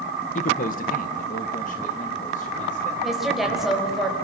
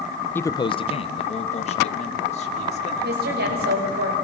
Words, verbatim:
He proposed again that all Bolshevik members should be expelled. Mister Detzel for